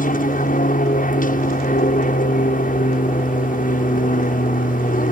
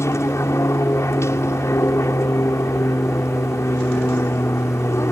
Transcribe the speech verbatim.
(no speech)